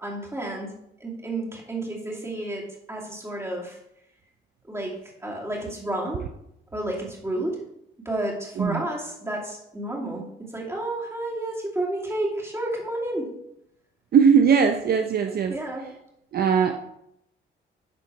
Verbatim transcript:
unplanned in, in, in case they see it as a sort of like uh, like it's wrong or like it's rude. But for mm-hmm. us, that's normal. It's like, oh, hi, yes, you brought me cake. Sure, come on in. yes, yes, yes, yes. Yeah. Uh,